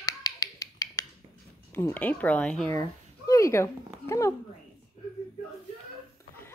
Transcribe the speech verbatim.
In April, I hear. Here you go. Come on.